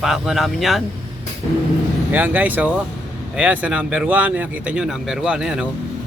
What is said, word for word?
Pakak na namin yan. Ayan guys, oh. Ayan sa number one. Ayan, kita nyo, number one. Ayan, oh.